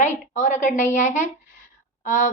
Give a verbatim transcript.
Right. और अगर नहीं आए हैं